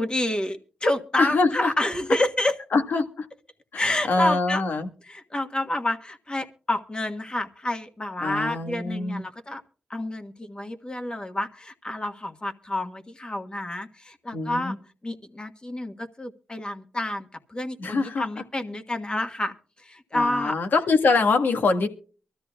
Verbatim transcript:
ดี ถูกต้องค่ะ เเราก็ ออ เราก็แบบว่าไพ ออกเงินค่ะ ไพ แบบวอ่าเดือนหนึ่งเนี่ย เราา ก็จะเอาเงินทิ้งไว้ให้เพื่อนเลยว่า อา เราขอฝากทองไว้ที่เขานะ แล้อืวก็ม มีอีกหน้าที่หนึ่ง ก็คือไปล้างจานกับเพื่อนอีกคนที่ทำไม่เป็นด้วยกันเนี่ยแหละค่ะ กอ๋อ ็ ก็คือแสดงว่ามีคนที่